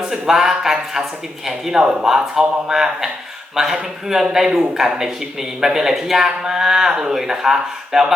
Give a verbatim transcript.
รู้สึกว่าการคัดสกินแคร์ที่เราแบบว่าชอบมากๆเนี่ยมาให้เพื่อนๆได้ดูกันในคลิปนี้มันเป็นอะไรที่ยากมากเลยนะคะแล้ว